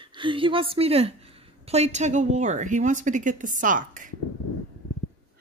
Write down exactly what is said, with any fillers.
He wants me to play tug of war. He wants me to get the sock.